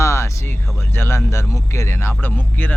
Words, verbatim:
હા શી ખબર જલંધર મૂકી રે ને આપણે મૂકી